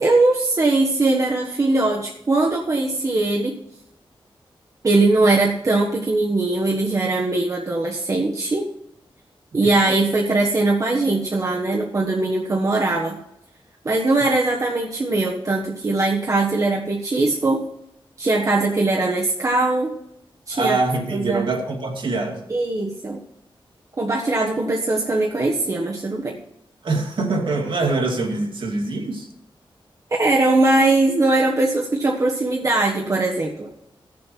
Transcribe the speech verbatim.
Eu não sei se ele era filhote. Quando eu conheci ele, ele não era tão pequenininho, ele já era meio adolescente. E aí foi crescendo com a gente lá, né, no condomínio que eu morava. Mas não era exatamente meu, tanto que lá em casa ele era petisco, tinha casa que ele era Nescau, tinha Ah, entendi. Era um casa. gato compartilhado. Isso. Compartilhado com pessoas que eu nem conhecia, mas tudo bem. Mas não eram seu vizi- seus vizinhos? Eram, mas não eram pessoas que tinham proximidade, por exemplo.